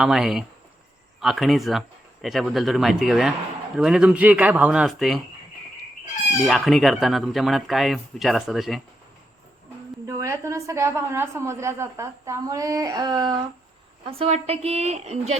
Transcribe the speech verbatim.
काम आहे आखणीचं, त्याच्याबद्दल थोडी माहिती घेऊया. तर वहिनी तुमची काय भावना असते ही आखणी करताना, तुमच्या मनात काय विचार असतात असे? डोळ्यातूनच सगळ्या भावना समजल्या जातात, त्यामुळे असं वाटतं की ज्या